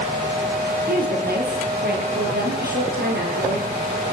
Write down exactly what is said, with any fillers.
Here's the place. Right, hold on. Short time afterward.